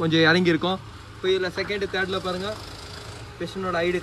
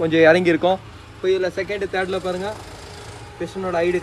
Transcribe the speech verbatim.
கொஞ்சம் இறங்கி இருக்கும். இப்போ இதில் செகண்ட் தேர்டில் பாருங்கள் பிஸ்டனோட ஐடு